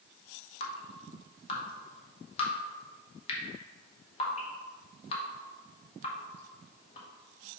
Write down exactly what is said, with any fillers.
(no speech)